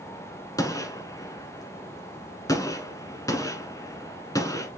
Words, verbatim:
(no speech)